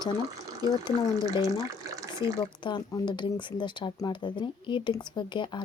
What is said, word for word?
Channel. ಇವತ್ತಿನ ಒಂದು ಡೇನ C ಬಕ್ತಾನ್ ಒಂದು ಡ್ರಿಂಕ್ಸಿಂದ ಸ್ಟಾರ್ಟ್ ಮಾಡ್ತಾ ಇದ್ದೀನಿ. ಈ ಡ್ರಿಂಕ್ಸ್ ಬಗ್ಗೆ